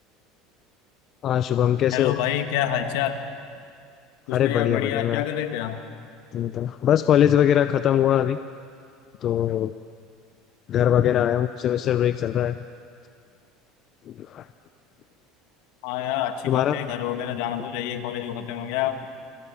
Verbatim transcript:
हाँ शुभम, कैसे हेलो हो? भाई, क्या हालचाल। कुछ अरे नहीं यार, बढ़िया बढ़िया। बढ़िया। मैं क्या कर रहे थे आप। तुम तो बस कॉलेज वगैरह खत्म हुआ अभी, तो घर वगैरह आया हूँ। सेमेस्टर ब्रेक चल रहा है। हाँ यार, अच्छी बात तुम्हारा? है, घर वगैरह जाना तो चाहिए, कॉलेज खत्म हो गया।